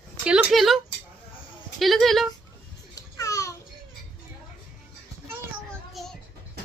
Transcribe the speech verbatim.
खेलो खेलो खेलो खेलो